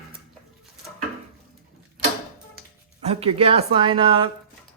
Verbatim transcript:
Hook your gas line up.